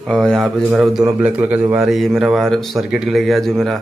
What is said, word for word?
और यहाँ पे जो मेरा दोनों ब्लैक कलर का जो वायर है ये मेरा वायर सर्किट के लिए गया, जो मेरा